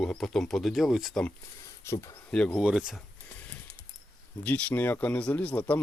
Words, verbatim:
Потім пододілується там, щоб, як говориться, діч ніяка не залізла. Там